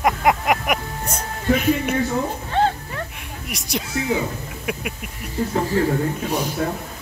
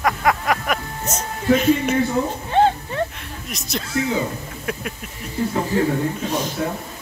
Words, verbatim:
thirteen years old? Single. She's confused, I think, about herself.